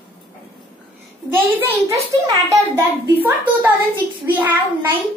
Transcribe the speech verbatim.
There is an interesting matter that before two thousand six we have nine